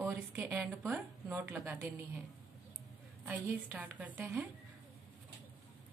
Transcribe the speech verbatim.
और इसके एंड पर नॉट लगा देनी है। आइए स्टार्ट करते हैं।